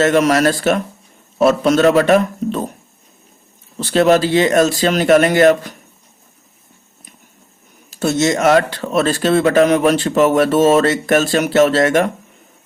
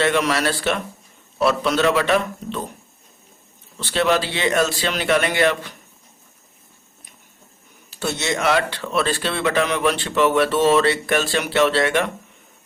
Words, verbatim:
जाएगा माइनस का और पंद्रह बटा दो। उसके बाद ये एलसीएम निकालेंगे आप, तो ये आठ और इसके भी बटा में वन छिपा हुआ है, दो और एक कैल्शियम क्या हो जाएगा